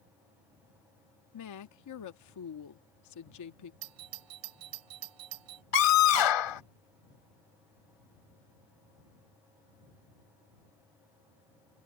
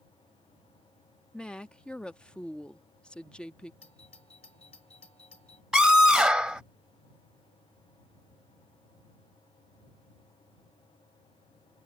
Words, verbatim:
Mac, you're a fool, said J P.